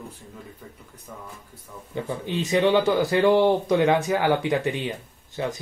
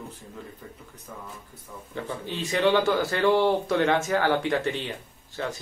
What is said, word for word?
produciendo el efecto que estaba, que estaba produciendo. Y cero, la to cero tolerancia a la piratería. O sea,